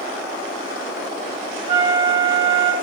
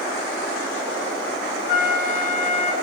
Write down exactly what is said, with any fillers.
(no speech)